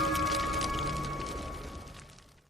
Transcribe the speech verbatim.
(no speech)